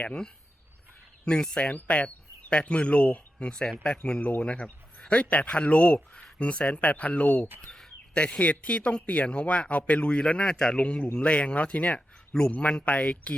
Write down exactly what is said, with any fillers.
นหนึ่งแสนแปดแปดหมื่นโลหนึ่งแสนแปดหมื่นโลนะครับเฮ้ยแปดพันโลหนึ่งแสนแปดพันโลแต่เหตุที่ต้องเปลี่ยนเพราะว่าเอาไปลุยแล้วน่าจะลงหลุมแรงแล้วทีเนี้ยหลุมมันไปกี่